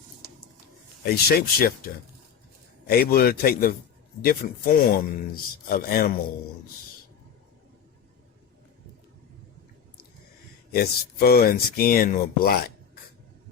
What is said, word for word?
a shapeshifter, able to take the different forms of animals. Its fur and skin were black,